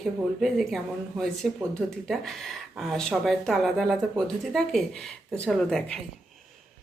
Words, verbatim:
কে বলবে যে কেমন হয়েছে পদ্ধতিটা। আর সবার তো আলাদা আলাদা পদ্ধতি থাকে, তো চলো দেখাই।